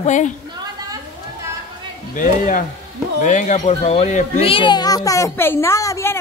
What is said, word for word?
Pues. Bella, venga por favor y explíqueme. Mire, hasta despeinada viene.